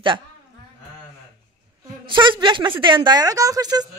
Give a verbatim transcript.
Söz birləşməsə deyən ayağa qalxırsınız.